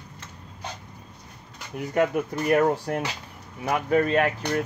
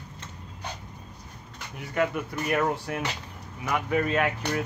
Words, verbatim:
He's got the three arrows in, not very accurate.